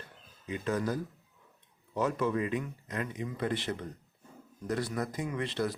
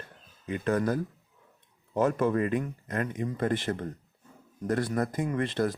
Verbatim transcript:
eternal, all-pervading, and imperishable. There is nothing which does